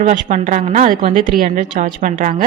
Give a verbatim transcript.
Wash பண்றாங்கன்னா அதுக்கு வந்து த்ரீ ஹண்ட்ரட் சார்ஜ் பண்றாங்க.